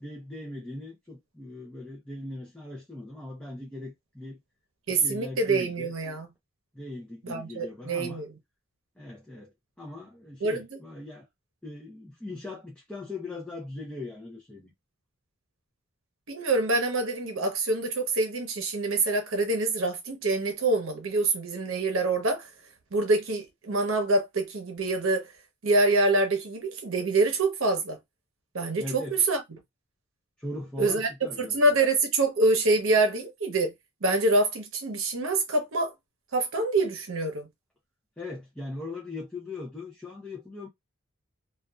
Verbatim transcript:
değip değmediğini çok e, böyle derinlemesine araştırmadım ama bence gerekli şeyler Kesinlikle değdi. değmiyor ya. Değildi gibi Bence geliyor bana ama değmiyor. evet evet. Ama Bu şey arada ya e, inşaat bittikten sonra biraz daha düzeliyor yani öyle söyleyeyim. bilmiyorum ben ama dediğim gibi aksiyonu da çok sevdiğim için şimdi mesela Karadeniz rafting cenneti olmalı. Biliyorsun bizim nehirler orada. Buradaki Manavgat'taki gibi ya da diğer yerlerdeki gibi ki debileri çok fazla. Bence Evet çok evet. müsait. Çoruh falan Özellikle süper Fırtına zaten. Deresi çok e, şey bir yer değil miydi? Bence rafting için biçilmez kapma kaftan diye düşünüyorum. Evet yani oralarda yapılıyordu. Şu anda yapılıyor